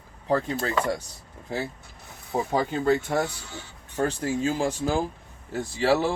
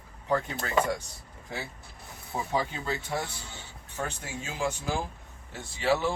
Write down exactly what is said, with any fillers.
parking brake test, okay? For parking brake test, first thing you must know is yellow